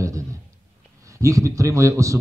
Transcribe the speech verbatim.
Їх підтримує особливо